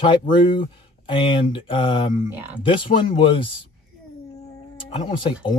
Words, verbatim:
type roux. And um, yeah. this one was, I don't want to say orange.